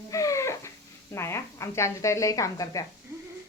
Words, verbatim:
नाही आमच्या अंजुताई लई काम करत्या.